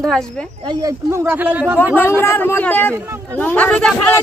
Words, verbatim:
আসবে।